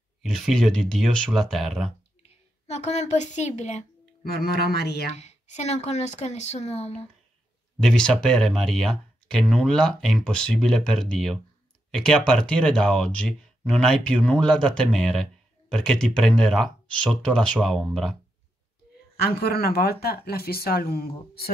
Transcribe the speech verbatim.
il Figlio di Dio sulla terra. Ma com'è possibile? Mormorò Maria. Se non conosco nessun uomo. Devi sapere, Maria, che nulla è impossibile per Dio e che a partire da oggi non hai più nulla da temere, perché ti prenderà sotto la sua ombra. Ancora una volta la fissò a lungo,